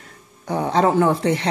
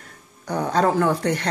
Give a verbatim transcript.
Uh, I don't know if they have